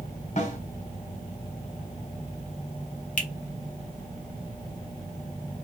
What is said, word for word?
(no speech)